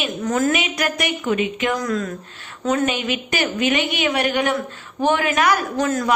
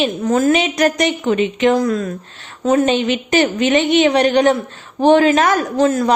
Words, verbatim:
முன்னேற்றத்தை குறிக்கும். உன்னை விட்டு விலகியவர்களும் ஒரு நாள் உன்